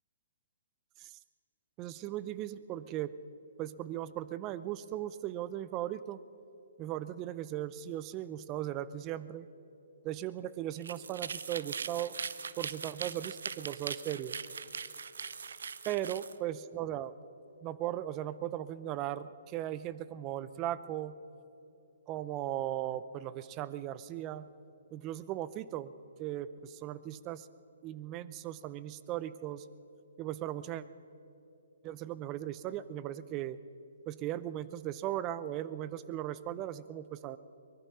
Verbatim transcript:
Pues sí es muy difícil porque, pues por, digamos, por tema de gusto, gusto, digamos, de mi favorito, mi favorito tiene que ser sí o sí Gustavo Cerati siempre. De hecho, mira que yo soy más fanático de Gustavo por su etapa de solista que por Soda Stereo. Pero, pues, o sea, no puedo, o sea, no puedo tampoco ignorar que hay gente como El Flaco, como pues lo que es Charly García, incluso como Fito, que pues, son artistas inmensos, también históricos, que pues para mucha gente pueden ser los mejores de la historia, y me parece que pues que hay argumentos de sobra, o hay argumentos que lo respaldan, así como pues